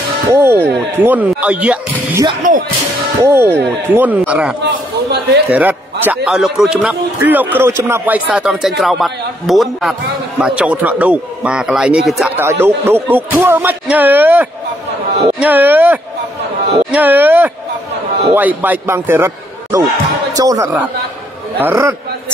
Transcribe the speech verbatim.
ô ngôn ở dạ dạ nô ô ngôn ra thế rất chặt ở lục rô chấm nắp lục rô chấm nắp quay xa toàn tranh cao bạt bốn bạt bà trâu nó đủ mà cái này như cái chặt tới đục đục đục thua mất nhớ nhớ nhớ quay bạch bằng thế rất đủ trâu thật ra rất